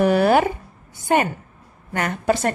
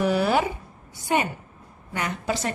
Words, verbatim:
persen. Nah, persen